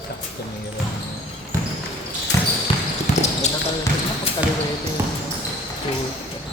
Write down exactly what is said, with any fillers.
Sakto mayroon. Huwag na tayo na pagkaliwa ito yung